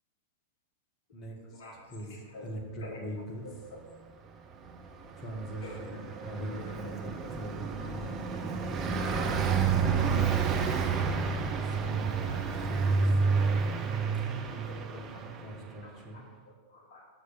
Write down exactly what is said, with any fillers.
Next is electric vehicles, transition away from fossil fuels, strengthening infrastructure,